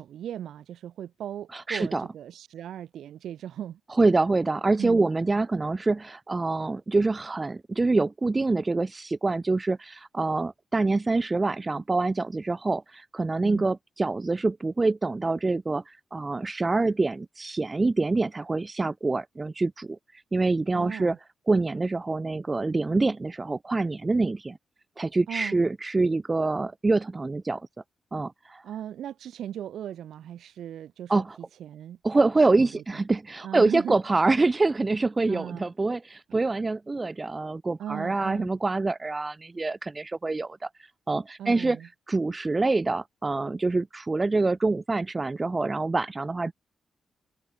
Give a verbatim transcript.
首页嘛，就是会包是的。括这个十二点这种。会的会的，而且我嗯。们家可能是，呃，就是很就是有固定的这个习惯，就是，呃，大年三十晚上包完饺子之后，可能那嗯。个饺子是不会等到这个，呃，十二点前一点点才会下锅，然后去煮。因为一定要是哦。过年的时候，那个零点的时候，跨年的那一天才去哦。吃吃一个热腾腾的饺子，嗯。哦，那之前就饿着吗？还是就是哦，提前会会有一些吃这个？对，会有一些果盘儿，这个肯定是会有的，嗯。不会不会完全饿着啊，果盘儿啊，什嗯嗯。么瓜子儿啊，那些肯定是会有的。嗯，但是嗯。主食类的，呃，就是除了这个中午饭吃完之后，然后晚上的话